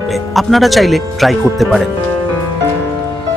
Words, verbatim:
আপনারা চাইলে ট্রাই করতে পারেন।